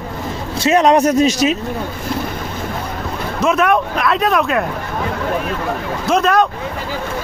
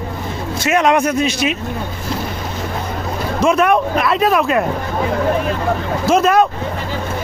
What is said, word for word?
ছুঁয়ে লাভ আছে জিনিসটি। দৌড় দাও, আইটা দাও কে, দৌড় দাও।